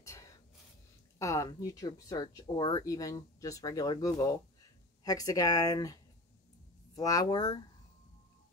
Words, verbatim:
um, YouTube search or even just regular Google, hexagon flower